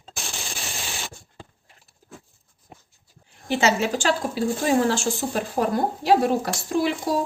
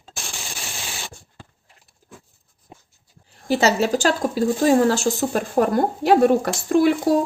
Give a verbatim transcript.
І так, для початку підготуємо нашу суперформу. Я беру каструльку,